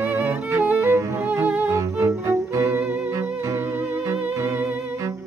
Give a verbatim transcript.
(no speech)